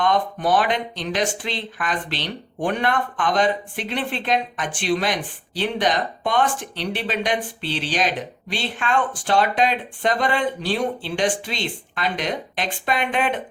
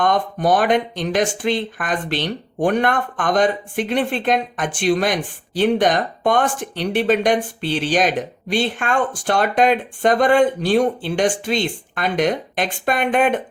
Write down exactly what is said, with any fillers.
of modern industry has been one of our significant achievements. In the past independence period, we have started several new industries and expanded